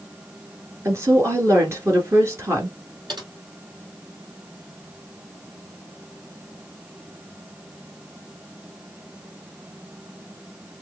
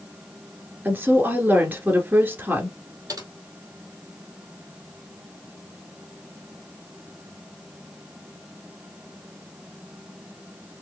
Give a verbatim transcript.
And so I learned for the first time.